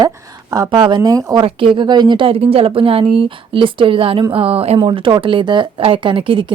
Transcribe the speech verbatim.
അപ്പോൾ അവനെ ഉറക്കിയൊക്കെ കഴിഞ്ഞിട്ടായിരിക്കും ചിലപ്പോൾ ഞാൻ ഈ ലിസ്റ്റ് എഴുതാനും എമൗണ്ട് ടോട്ടൽ ചെയ്ത് അയക്കാനൊക്കെ ഇരിക്കുന്നത്.